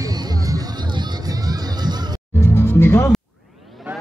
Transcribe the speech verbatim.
निगाह